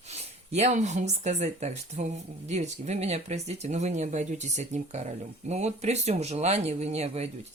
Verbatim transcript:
Я вам могу сказать так, что, девочки, вы меня простите, но вы не обойдетесь одним королем. Ну вот при всем желании вы не обойдетесь.